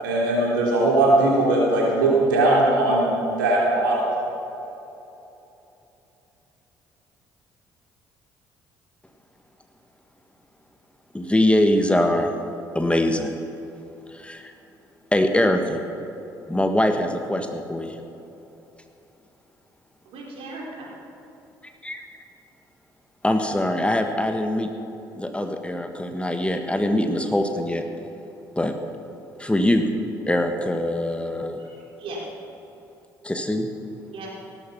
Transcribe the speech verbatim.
And, and there's a whole lot of people that like look down on that model. V As are amazing. Hey, Erica, my wife has a question for you. Which Erica? I'm sorry, I have I didn't meet the other Erica, not yet. I didn't meet Miss Holston yet, but for you, Erica. Yes. Kissing.